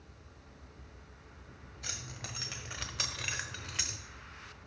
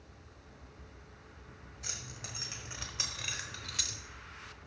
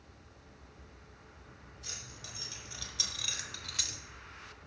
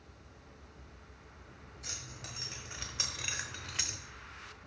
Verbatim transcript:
(no speech)